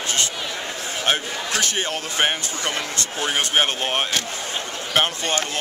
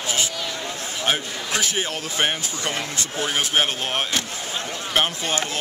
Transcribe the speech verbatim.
Just, I appreciate all the fans for coming and supporting us. We had a lot, and Bountiful had a lot.